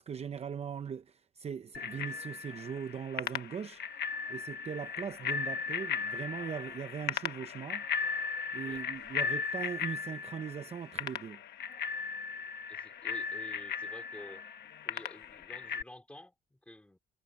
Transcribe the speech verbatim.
que généralement, le, c'est, c'est Vinicius il joue dans la zone gauche. Et c'était la place d'Mbappé. Vraiment, il y avait, il y avait un chevauchement. Et il n'y avait pas une synchronisation entre les deux. Et c'est, et, et c'est vrai que oui, j'entends que